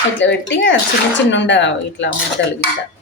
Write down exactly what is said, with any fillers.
ఇట్లా పెట్టి చిన్న చిన్న ఉండగా ఇట్లా ముద్దలు గిట్ట